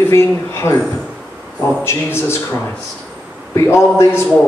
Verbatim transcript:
living hope of Jesus Christ. Beyond these walls,